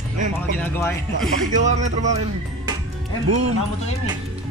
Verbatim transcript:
Ano mga ginagawa yan? Bakit gawa nga trabaho yun? Boom! Tama mo ito, Amy.